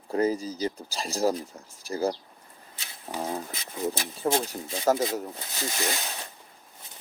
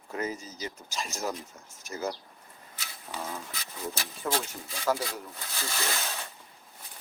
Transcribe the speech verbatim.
그래야지 이게 또 잘 자랍니다. 그래서 제가 아, 그거 좀 켜보겠습니다. 딴 데서 좀 킬게요.